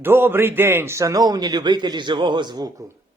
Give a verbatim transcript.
Добрий день, шановні любителі живого звуку!